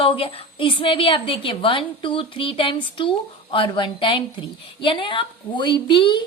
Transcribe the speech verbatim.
हो गया। इसमें भी आप देखिए one two three times to और वन टाइम थ्री, यानी आप कोई भी